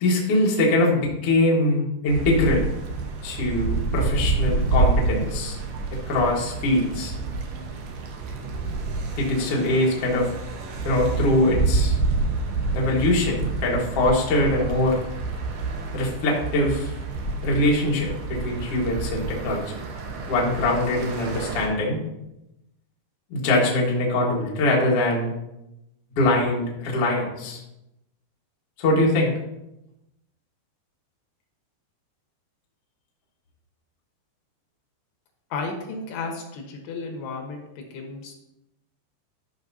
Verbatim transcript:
These skills they kind of became integral to professional competence across fields. The digital age kind of, you know, through its evolution, kind of fostered a more reflective relationship between humans and technology, one grounded in understanding, judgment, and accountability rather than blind reliance. So, what do you think? I think as digital environment becomes